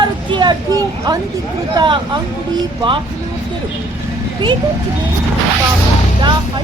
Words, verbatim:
ಕ್ಕೆ ಅಡ್ಡಿ ಅನಧಿಕೃತ ಅಂಗಡಿ ವಾಹನ ತೆರವು.